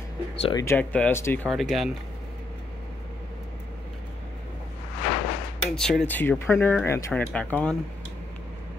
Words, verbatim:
So eject the S D card again. Insert it to your printer and turn it back on.